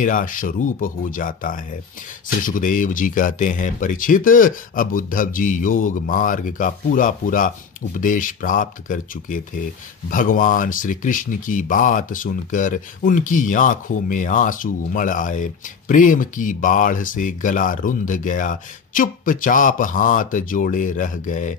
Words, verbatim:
मेरा स्वरूप हो जाता है। श्री सुखदेव जी कहते हैं, परीक्षित, अब उद्धव जी योग मार्ग का पूरा पूरा उपदेश प्राप्त कर चुके थे। भगवान श्री कृष्ण की बात सुनकर उनकी आंखों में आंसू उमड़ आए। प्रेम की बाढ़ से गला रुंध गया। चुपचाप हाथ जोड़े रह गए।